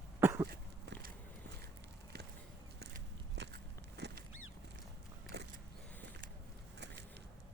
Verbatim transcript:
(no speech)